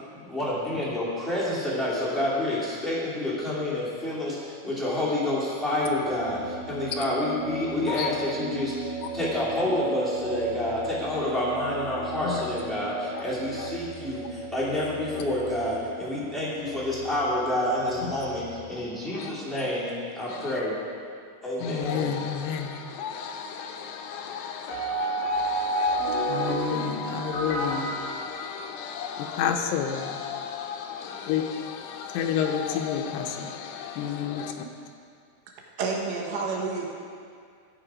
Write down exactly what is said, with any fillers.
want to be in your presence tonight. So, God, we're expecting you to come in and fill us with your Holy Ghost fire, God. Heavenly Father, we, we, we ask that you just take a hold of us today, God. Take a hold of our mind and our hearts today, God, as we seek you like never before, God. And we thank you for this hour, God, and this moment. And in Jesus' name, I pray. Amen. Apostle, we turn it over to you, Apostle. Amen. Hallelujah.